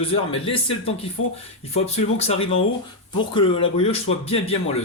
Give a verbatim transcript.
deux heures, mais laissez le temps qu'il faut. Il faut absolument que ça arrive en haut pour que la brioche soit bien bien moelleuse.